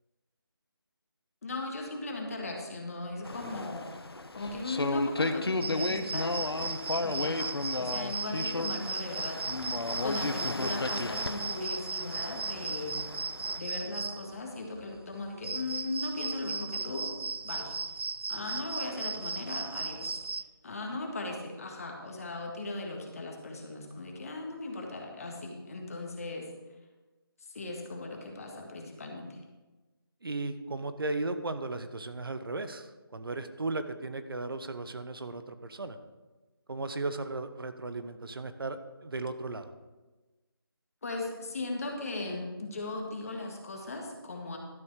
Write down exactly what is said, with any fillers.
No, yo simplemente reacciono, es como, como que no, So tampoco take two of the pretendí waves. Now estar I'm far away from enamorada. O sea, en the lugar de seashore, tomarlo de verdad mm, uh, more como distant una perspective. falta como curiosidad de, de ver las cosas, siento que lo tomo de que mm, no pienso lo mismo que tú, bye. Ah, no lo voy a hacer a tu manera, adiós. Ah, no me parece, ajá, o sea, o tiro de loquita a las personas, como de que, ah, no me importa, así. Entonces, sí es como lo que pasa principalmente. ¿Y cómo te ha ido cuando la situación es al revés? Cuando eres tú la que tiene que dar observaciones sobre otra persona. ¿Cómo ha sido esa re- retroalimentación estar del otro lado? Pues siento que yo digo las cosas como